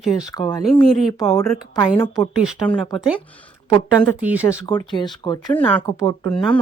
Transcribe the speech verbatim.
చేసుకోవాలి. మీరు ఈ పౌడర్కి పైన పొట్టు ఇష్టం లేకపోతే పొట్టు అంతా తీసేసి కూడా చేసుకోవచ్చు. నాకు పొట్టు ఉన్న